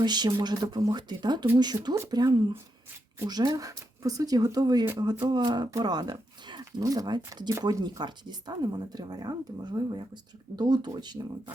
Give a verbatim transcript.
ще може допомогти, да? Тому що тут прям уже, по суті, готовий, готова порада. Ну, давайте тоді по одній карті дістанемо на три варіанти, можливо, якось доуточнимо. Так,